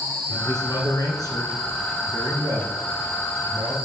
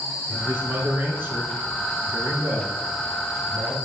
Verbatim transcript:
And his mother answered, "Very well. Tomorrow